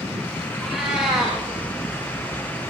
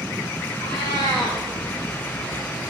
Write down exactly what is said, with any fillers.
(no speech)